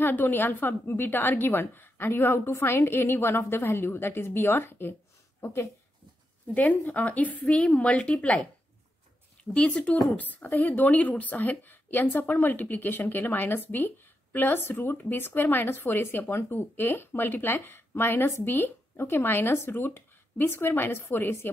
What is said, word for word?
ह्या दोन्ही alpha beta R given and you have to find any one of the value, that is B or A. Okay, then uh, if we multiply these two roots, आता हे दोन्ही roots आहेत यांचं आपण multiplication केलं, minus बी plus route बी square minus four ए C upon two ए multiply minus बी, okay, minus route बी square minus four ए C